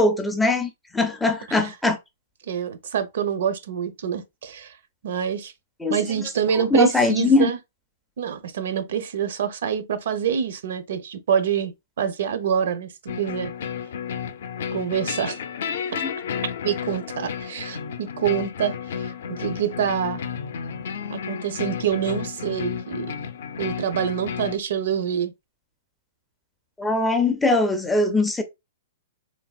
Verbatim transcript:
outros, né? É, tu sabe que eu não gosto muito, né? Mas, mas a gente também não precisa. Não, mas também não precisa só sair para fazer isso, né? A gente pode fazer agora, né? Se tu quiser conversar, me contar, me conta o que que tá acontecendo que eu não sei, que o trabalho não tá deixando eu ver. Ah, então, eu não sei.